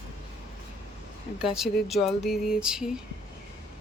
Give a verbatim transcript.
গাছেদের জল দিয়ে দিয়েছি।